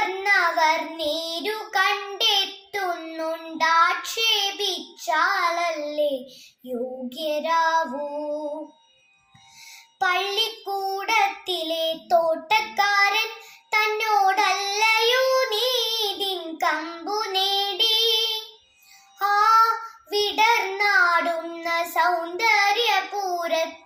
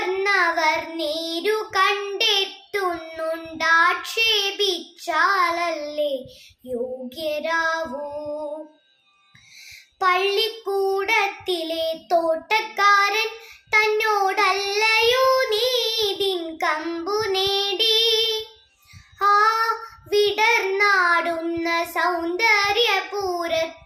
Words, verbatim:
ർ നേരു കണ്ടെത്തുന്നുണ്ടാക്ഷേപിച്ചാലല്ലേ യോഗ്യരാവൂ. പള്ളിക്കൂടത്തിലെ തോട്ടക്കാരൻ തന്നോടല്ലയോ നീതിൻ കമ്പു നേടി. ആ വിടർന്നാടുന്ന സൗന്ദര്യപൂരത്തിൽ